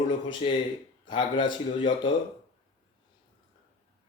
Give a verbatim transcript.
খসে ঘাগরা ছিল যত,